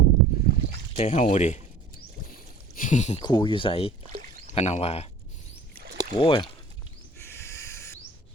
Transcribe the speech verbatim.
แต่เฮาดิ ครูอยู่ไสพนาวาโอ้ย